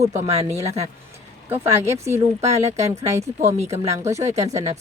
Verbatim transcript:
พูดประมาณนี้ละค่ะก็ฝาก เอฟ ซี ลุงป้าและกันใครที่พอมีกำลังก็ช่วยกันสนับ